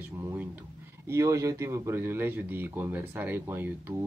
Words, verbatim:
muito. E hoje eu tive o privilégio de conversar aí com a YouTube.